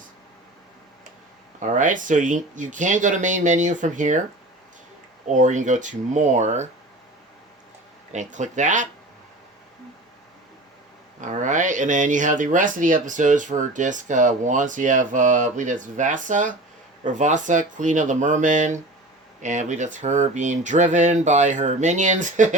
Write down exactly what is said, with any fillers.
Alright, so you, you can go to main menu from here, or you can go to more and click that. Alright, and then you have the rest of the episodes for disc uh, one. So you have, uh, I believe that's Vasa, or Vasa, Queen of the Mermen, and I believe that's her being driven by her minions.